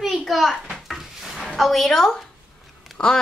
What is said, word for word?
We got a Weedle.